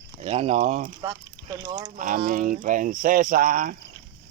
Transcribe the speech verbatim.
Ayan o. Back to normal. Aming prinsesa.